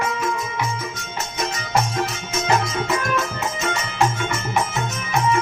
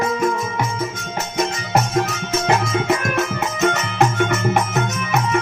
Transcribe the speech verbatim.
(no speech)